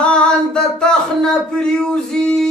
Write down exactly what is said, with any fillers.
د تخ نه پریوزي